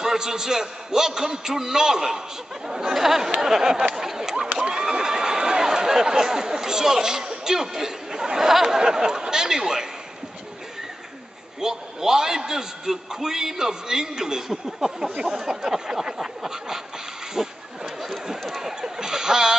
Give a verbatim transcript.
person said, "Welcome to Norlands." So stupid. Anyway, wh why does the Queen of England have